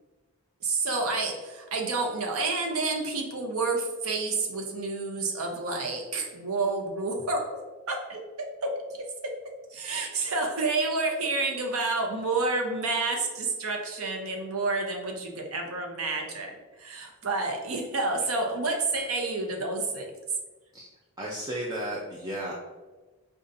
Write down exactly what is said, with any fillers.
So I I don't know. And then people were faced with news of like World War One. So they were hearing about more mass destruction and war than what you could ever imagine. But you know, so what say you to those things? I say that, yeah,